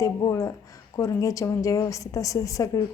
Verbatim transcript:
ते बोळ करून घ्यायचे म्हणजे व्यवस्थित असं सगळी